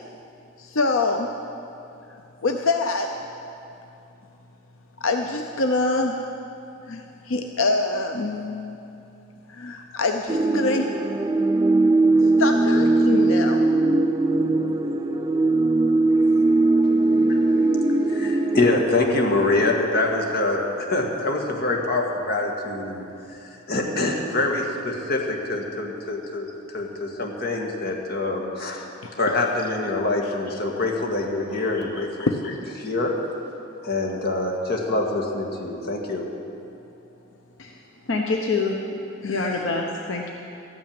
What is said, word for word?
So with that, I'm just gonna, um, I'm just gonna stop talking now. Yeah, thank you, Maria. That was a, that was a very powerful gratitude, very specific to, to, to, to, to, to some things that uh, are happening in your life, and so grateful that you're here and grateful for your share, and uh, just love listening to you. Thank you. Thank you too. You are the best. Thank you.